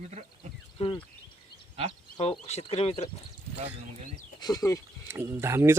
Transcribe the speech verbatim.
मित्र हा हो शेतकरी मित्र धामणीचा